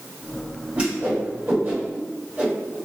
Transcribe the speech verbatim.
(no speech)